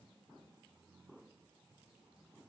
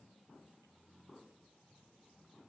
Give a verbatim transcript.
(no speech)